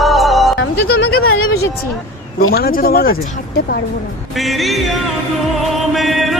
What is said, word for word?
আমি তো তোমাকে ভালোবেসেছি, প্রমাণ আছে তোমার কাছে, ছাড়তে পারবো না।